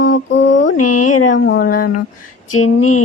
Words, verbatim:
నేరములను చిన్ని